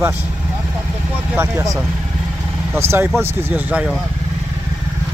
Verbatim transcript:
Właśnie, takie są. No z całej Polski zjeżdżają.